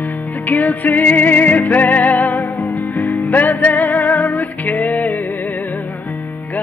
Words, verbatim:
The guilty pair, bent down with care.